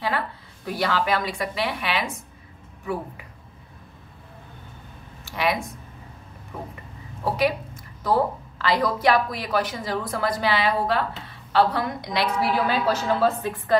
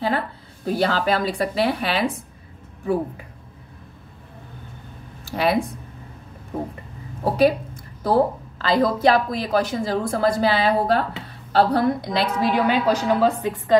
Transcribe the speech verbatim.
है ना। तो यहाँ पे हम लिख सकते हैं hence proved, hence proved. Okay, तो आई होप कि आपको ये क्वेश्चन जरूर समझ में आया होगा। अब हम नेक्स्ट वीडियो में क्वेश्चन नंबर सिक्स का